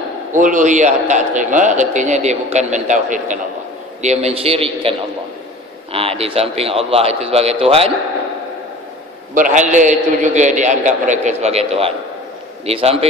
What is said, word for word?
Uluhiyah tak terima, artinya dia bukan mentauhidkan Allah, dia mensyirikkan Allah. Ha, di samping Allah itu sebagai Tuhan, berhala itu juga dianggap mereka sebagai Tuhan. Di samping